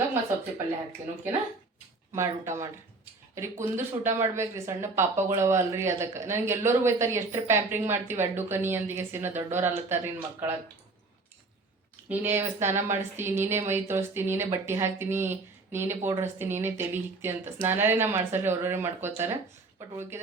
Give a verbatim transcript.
ಮತ್ತು ಸಬ್ಸಿ ಪಲ್ಯ ಹಾಕ್ತೀನಿ ಓಕೆನಾ. ಮಾಡಿ ಊಟ ಮಾಡ್ರಿ ರೀ, ಕುಂದರ್ಸಿ ಊಟ ಮಾಡ್ಬೇಕ್ರಿ. ಸಣ್ಣ ಪಾಪಗಳವ ಅಲ್ರಿ, ಅದಕ್ಕೆ ನನಗೆ ಎಲ್ಲರೂ ಬೈತಾರೆ ಎಷ್ಟೇ ಪ್ಯಾಂಪ್ರಿಂಗ್ ಮಾಡ್ತೀವಿ ಅಡ್ಡು ಕನಿ ಅಂದಿಗೆ ಸಿನ್ನ ದೊಡ್ಡವ್ರು ಅಲ್ಲತ್ತಾರ ನಿನ್ನ ಮಕ್ಕಳಾಗ. ನೀನೇ ಸ್ನಾನ ಮಾಡಿಸ್ತಿ, ನೀನೇ ಮೈ ತೊಳಿಸ್ತಿ, ನೀನೇ ಬಟ್ಟೆ ಹಾಕ್ತೀನಿ, ನೀನೇ ಪೌಡ್ರ್ ಹಚ್ತೀನಿ, ನೀನೇ ತಲೆ ಹಿಕ್ತಿ ಅಂತ. ಸ್ನಾನನೇ ನಾ ಮಾಡ್ಸಲ್ರಿ, ಅವ್ರವರೇ ಮಾಡ್ಕೋತಾರೆ. ಬಟ್ ಉಳ್ಕಿದ